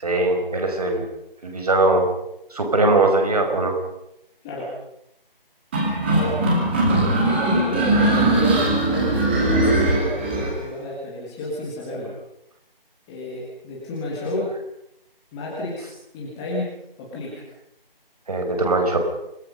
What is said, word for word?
Sí, eres el, el villano supremo, sería, ¿o no? Claro. La televisión sin saberlo. Eh, The Truman Show, Matrix, In Time o Click. Eh, The Truman Show.